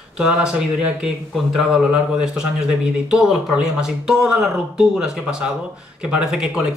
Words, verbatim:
Toda la sabiduría que he encontrado a lo largo de estos años de vida y todos los problemas y todas las rupturas que he pasado, que parece que colecciono